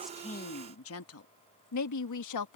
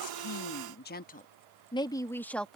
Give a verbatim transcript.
Hmm, gentle. Maybe we shall